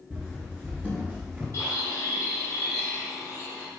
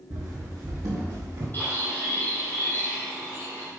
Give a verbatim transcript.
(no speech)